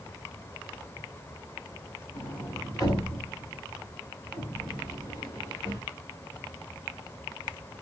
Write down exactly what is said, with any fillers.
(no speech)